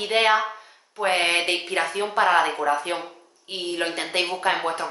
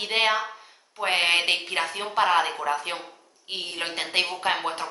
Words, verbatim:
ideas pues de inspiración para la decoración y lo intentéis buscar en vuestro